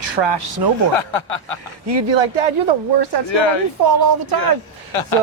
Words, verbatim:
trash snowboarder. You'd be like, Dad, you're the worst at snowboarding. Yeah. You fall all the time. Yeah. So